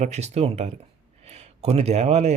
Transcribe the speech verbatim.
రక్షిస్తూ ఉంటారు. కొన్ని దేవాలయాలు